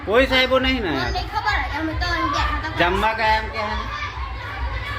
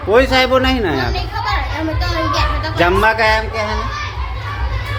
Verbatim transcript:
કોઈ સાહેબો નહીં ને યાર. જમવા ગયા એમ કે હે